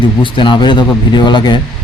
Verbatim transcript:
বুঝতে না পেরে তখন ভিডিওগুলোকে